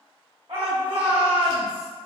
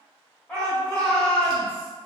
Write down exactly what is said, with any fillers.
Advance!